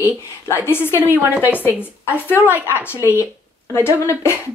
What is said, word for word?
Like, this is going to be one of those things, I feel like, actually, and I don't want to